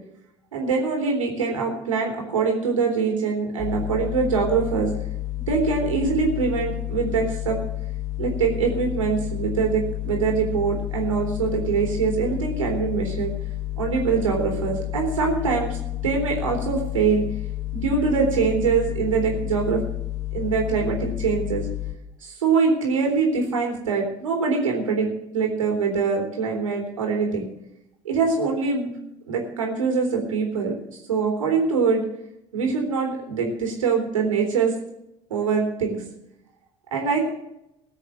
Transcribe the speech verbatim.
And then only we can uh, plan according to the region and according to the geographers. They can easily prevent with the sub like the equipments with the, the weather report and also the glaciers. Everything can be measured only by the geographers, and sometimes they may also fail due to the changes in the like, geograph in the climatic changes. So it clearly defines that nobody can predict like the weather, climate, or anything. It has only that confuses the people. So according to it, we should not like, disturb the nature's over things. And I